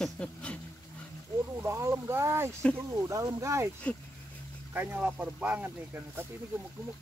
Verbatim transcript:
Waduh, dalam guys, tuh dalam guys. Kayaknya lapar banget nih kan, tapi ini gemuk-gemuk